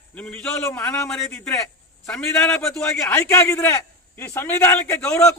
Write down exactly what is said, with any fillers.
ನಿಮ್ಗೆ ನಿಜವಾಗ್ಲೂ ಮಾನ ಮರ್ಯಾದೆ ಇದ್ರೆ, ಸಂವಿಧಾನಬದ್ಧವಾಗಿ ಆಯ್ಕೆ ಆಗಿದ್ರೆ ಈ ಸಂವಿಧಾನಕ್ಕೆ ಗೌರವ